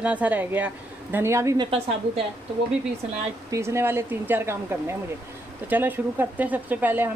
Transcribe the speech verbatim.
इतना सा रह गया। धनिया भी मेरे पास साबुत है तो वो भी पीसना है। पीसने वाले तीन चार काम करने हैं मुझे, तो चलो शुरू करते हैं। सबसे पहले हम